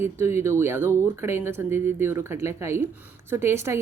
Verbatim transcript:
ಇತ್ತು. ಇದು ಯಾವುದೋ ಊರ ಕಡೆಯಿಂದ ತಂದಿದ್ದು ಇವರು ಕಡಲೆಕಾಯಿ. ಸೊ ಟೇಸ್ಟಾಗಿ